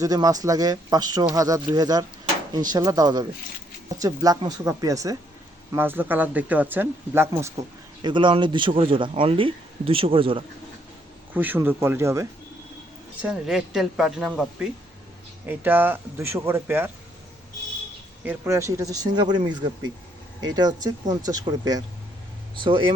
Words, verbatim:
যদি মাছ লাগে পাঁচশো হাজার দুই হাজার ইনশাল্লাহ দেওয়া যাবে। হচ্ছে ব্ল্যাক মস্কো কাপ্পি আছে, মাছগুলো কালার দেখতে পাচ্ছেন ব্ল্যাক মস্কো, এগুলো অনলি দুশো করে জোড়া, অনলি দুশো করে জোড়া, খুব সুন্দর কোয়ালিটি হবে। বুঝছেন রেড টেল প্লাটিনাম কাপ্পি, এটা দুশো করে পেয়ার। এরপরে আসি এটা হচ্ছে সিঙ্গাপুরি মিক্স কাপ্পি, এইটা হচ্ছে পঞ্চাশ করে পেয়ার। সো